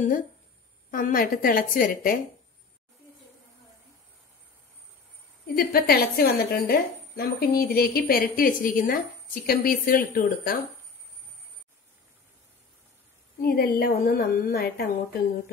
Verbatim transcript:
ഒന്ന് നന്നായിട്ട് തിളച്ച് വരട്ടെ. ഇതിപ്പോ തിളച്ച് വന്നിട്ടുണ്ട്. നമുക്ക് ഇനി ഇതിലേക്ക് പെരട്ടി വെച്ചിരിക്കുന്ന ചിക്കൻ പീസുകൾ ഇട്ട് കൊടുക്കാം. ഇനി ഇതെല്ലാം ഒന്ന് നന്നായിട്ട് അങ്ങോട്ടും ഇങ്ങോട്ടും